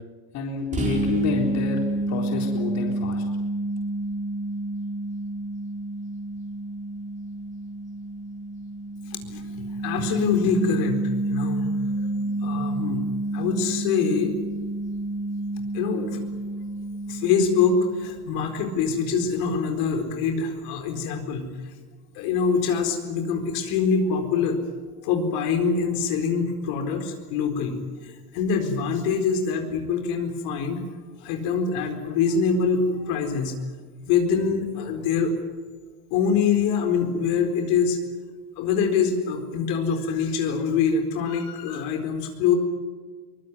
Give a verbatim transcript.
and making the entire process smooth and fast. Absolutely correct. You know, um, I would say, you know, Facebook Marketplace, which is, you know, another great uh, example, you know, which has become extremely popular for buying and selling products locally. And the advantage is that people can find items at reasonable prices within uh, their own area. I mean, where it is, whether it is uh, in terms of furniture or maybe electronic uh, items, clothes